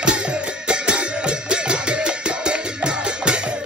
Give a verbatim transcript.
(no speech)